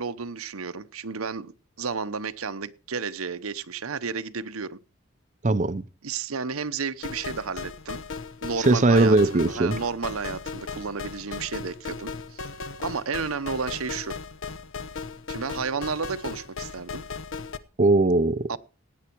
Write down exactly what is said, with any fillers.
olduğunu düşünüyorum. Şimdi ben zamanda, mekanda, geleceğe, geçmişe her yere gidebiliyorum. Tamam. İs- Yani hem zevki bir şey de hallettim. Normal Ses ayarı da hayatımda, ha, yapıyorsun. normal hayatımda kullanabileceğim bir şey de ekledim. Ama en önemli olan şey şu. Şimdi ben hayvanlarla da konuşmak isterdim. Oo.